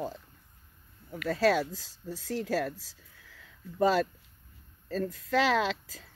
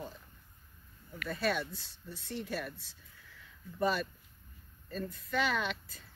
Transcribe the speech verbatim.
of the heads, the seed heads, but in fact